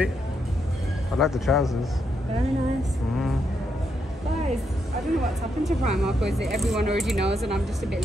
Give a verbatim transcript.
I like the trousers. Very nice. Mm. Guys, I don't know what's happened to Primark, or is it everyone already knows and I'm just a bit